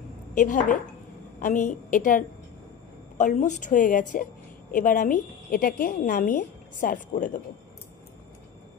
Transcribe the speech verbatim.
এভাবে আমি এটা অলমোস্ট হয়ে গেছে। এবার আমি এটাকে নামিয়ে সার্ভ করে দেব।